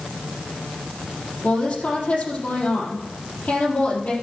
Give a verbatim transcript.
While this contest was going on, Hannibal and Vic